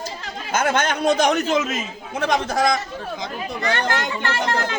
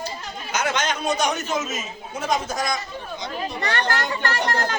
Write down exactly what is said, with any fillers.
আরে ভাই এখন ওটা হলি চলবি মনে পাবি তারা